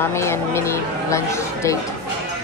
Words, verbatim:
Mommy and Minnie lunch date.